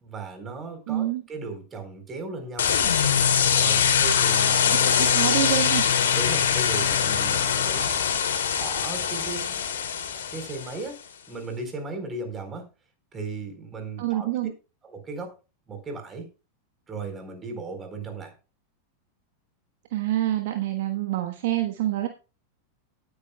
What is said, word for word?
Và nó có Ừm. cái đường chồng chéo lên nhau á. Ờ, thay vì là Vậy cũng khó đi lên ha. đúng rồi, thay vì là mình, gọi là, bỏ cái cái cái xe máy á, mình mình đi xe máy mình đi vòng vòng á, thì mình Ờ, bỏ đúng rồi. chiếc ở một cái góc, một cái bãi, rồi là mình đi bộ vào bên trong làng. À, đoạn này là bỏ xe rồi xong đó là